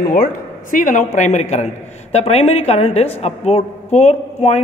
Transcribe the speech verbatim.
volt. See the now primary current. The primary current is about four point